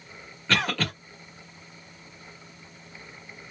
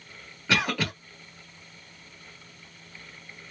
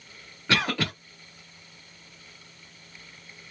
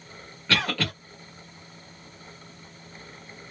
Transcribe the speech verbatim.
(no speech)